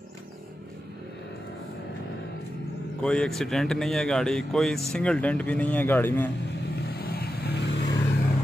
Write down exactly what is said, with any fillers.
कोई एक्सीडेंट नहीं है गाड़ी, कोई सिंगल डेंट भी नहीं है गाड़ी में।